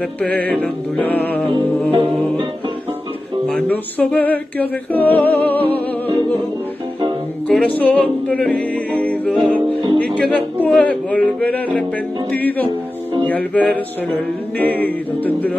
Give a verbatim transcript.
de pelo ondulado, mas no sabe que ha dejado un corazón dolorido y que después volverá arrepentido y al ver solo el nido tendrá.